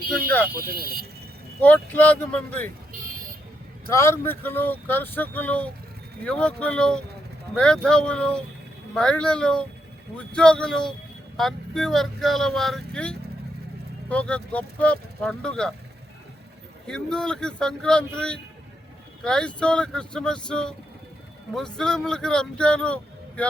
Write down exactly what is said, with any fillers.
కోట్లాది మంది కార్మికులు, కర్షకులు, యువకులు, మేధావులు, మహిళలు, ఉద్యోగులు అన్ని వర్గాల వారికి ఒక గొప్ప పండుగ. హిందువులకి సంక్రాంతి, క్రైస్తవుల క్రిస్మస్, ముస్లింలకి రంజాను